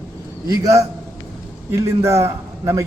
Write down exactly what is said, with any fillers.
ಈಗ ಇಲ್ಲಿಂದ ನಮಗೆ